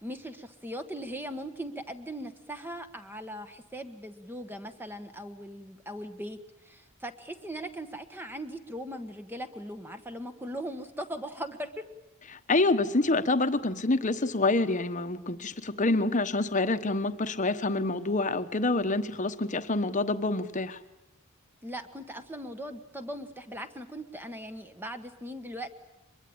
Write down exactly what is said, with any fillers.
مش الشخصيات اللي هي ممكن تقدم نفسها على حساب الزوجة مثلا او ال- او البيت. فتحسي ان انا كان ساعتها عندي تروما من الرجاله كلهم، عارفه اللي هم كلهم مصطفى ابو حجر. أيوه، بس أنتِ وقتها برضه كان سِنِّك لسه صغير، يعني ما ما كنتيش بتفكّري إن ممكن عشان أنا صغيرة لكن أمّا أكبر شوية أفهم الموضوع أو كده، والّا أنتِ خلاص كنتِ قافلة الموضوع ضبّة ومفتاح؟ لا كنت قافله الموضوع طبه مفتاح، بالعكس انا كنت انا يعني بعد سنين دلوقتي